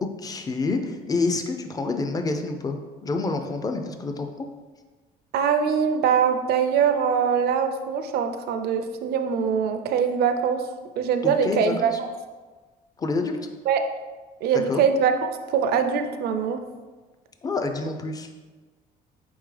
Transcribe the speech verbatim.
OK et est-ce que tu prendrais des magazines ou pas? J'avoue, moi, j'en prends pas, mais peut-être que toi, tu en prends? Ah oui, bah d'ailleurs, heu, là, en ce moment, je suis en train de finir mon cahier de vacances. J'aime bien Ton les cahier de cahiers de vacances? vacances. Pour les adultes? Ouais, il y a des cahiers de D'accord. vacances pour adultes maintenant. Ah, heu, dis-moi en plus.